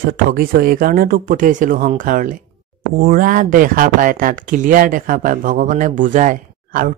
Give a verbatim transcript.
ঠগিছ এইকাৰণে তোক পঠিয়াইছিলো সংসাৰলৈ পুৰা দেখা পায় তাত ক্লিয়াৰ দেখা পায় ভগৱানে বুজায় আৰু